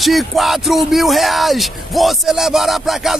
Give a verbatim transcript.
vinte e quatro mil reais você levará para casa.